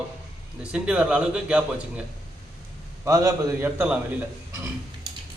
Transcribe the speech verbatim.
இந்த சிண்டி வர்ற அளவுக்கு கேப் வச்சுக்கோங்க. வாங்க இப்போ இது எடுத்துடலாம் வெளியில்.